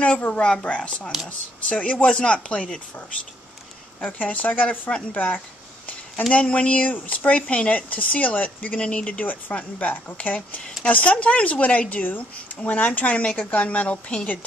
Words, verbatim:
over raw brass on this, so it was not plated first. Okay, so I got it front and back. And then when you spray paint it to seal it, you're going to need to do it front and back, okay? Now sometimes what I do when I'm trying to make a gunmetal painted